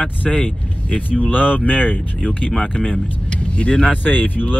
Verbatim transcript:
not say, if you love marriage, you'll keep my commandments. He did not say, if you love